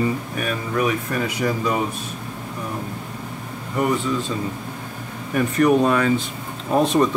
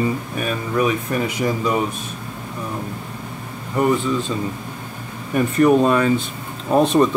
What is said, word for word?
and really finish in those um, hoses and, and fuel lines. Also with